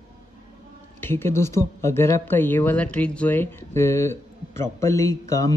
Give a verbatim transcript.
ठीक है दोस्तों, अगर आपका ये वाला ट्रिक जो है प्रॉपरली काम